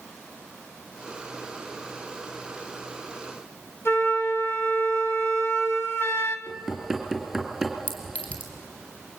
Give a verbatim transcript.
(no speech)